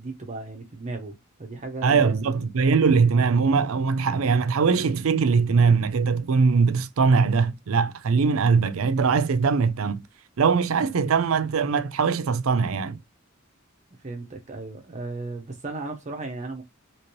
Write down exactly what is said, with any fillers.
دي بتبقى يعني في دماغه، فدي حاجة ايوه يعني. بالظبط، تبين له الاهتمام، وما وما تح... يعني ما تحاولش تفيك الاهتمام انك انت تكون بتصطنع ده، لا خليه من قلبك. يعني انت لو عايز تهتم اهتم، لو مش عايز تهتم ما, ت... ما تحاولش تصطنع يعني. فهمتك، ايوه. أه بس انا انا بصراحة يعني انا